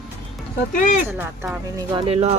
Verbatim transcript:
चला आता आम्ही निघालेलो